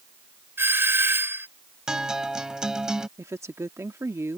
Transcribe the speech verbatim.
If it's a good thing for you,